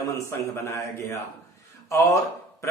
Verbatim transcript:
संघ बनाया गया और